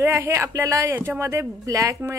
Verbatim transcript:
आहे आपल्याला याच्यामध्ये ब्लॅक